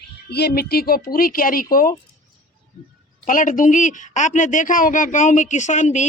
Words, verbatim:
ये मिट्टी को पूरी क्यारी को पलट दूंगी। आपने देखा होगा गांव में किसान भी